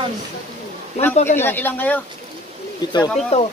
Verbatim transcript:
Ilang, ilang, ilang kayo? Pito. Pito.